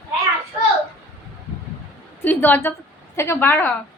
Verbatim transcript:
তুই দরজা থেকে বার হ।